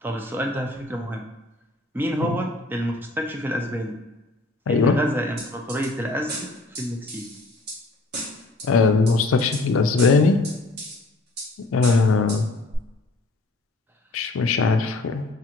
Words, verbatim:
طب السؤال ده على فكرة مهم. مين هو المستكشف الأسباني اللي ايوه. غزا إمبراطورية الأزتك في المكسيك؟ آه، المستكشف الاسباني. آه، مش مش عارف.